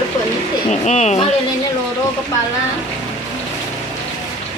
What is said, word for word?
Kondisi. Mm -hmm. Malenenya loro kepala.